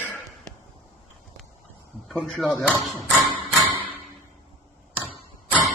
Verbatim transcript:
Punch it out the axle.